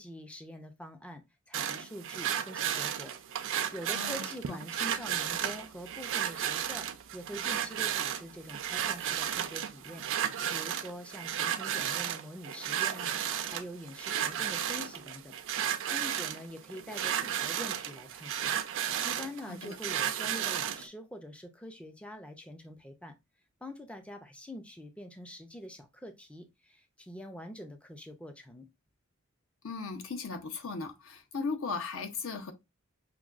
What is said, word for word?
计实验的方案、采集数据、分析结果。有的科技馆、青少年宫和部分的学校也会定期的组织这种开放式的科学体验，比如说像行星表面的模拟实验啊，还有陨石成分的分析等等。参与者呢也可以带着自己的问题来参加，一般呢就会有专业的老师或者是科学家来全程陪伴，帮助大家把兴趣变成实际的小课题，体验完整的科学过程。嗯，听起来不错呢。那如果孩子和